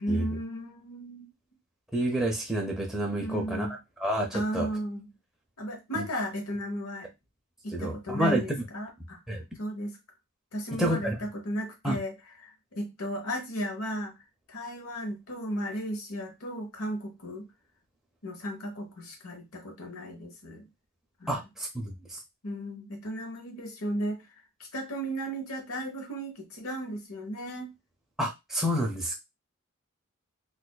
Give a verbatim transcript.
うーていう、ん。っていうぐらい好きなんで、ベトナム行こうかなうん。とか、ちょっと、ああ。あ、べまいだベトナムは行ったけど、あ、ことないんまだ行ったことですか？あ、ええ。そうですか。私もまだ行っ行ったことある。たことなくあ、て、えっと、アジアは台湾とマレーシアと韓国のさんカ国しか行ったことないです。はあ、い。そうなんです。うん、ベトナムいいですよね。北と南じゃだいぶ雰囲気違うんですよね。あ、そうなんです。